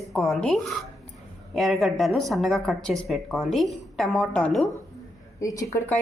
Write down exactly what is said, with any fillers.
వేసుకోవాలి. ఎర్రగడ్డలు సన్నగా కట్ చేసి పెట్టుకోవాలి. టమాటాలు, ఈ చిక్కుడుకాయ